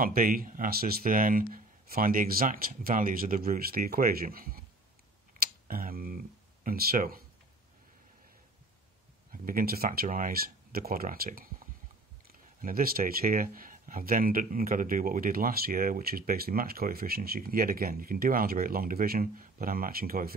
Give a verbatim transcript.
Part B asks us to then find the exact values of the roots of the equation. Um, and so, I can begin to factorise the quadratic. And at this stage here, I've then got to do what we did last year, which is basically match coefficients. You can, yet again, you can do algebraic long division, but I'm matching coefficients.